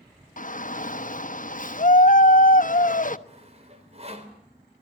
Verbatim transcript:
(no speech)